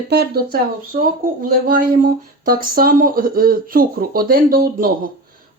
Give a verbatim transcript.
Тепер до цього соку вливаємо так само цукру один до одного.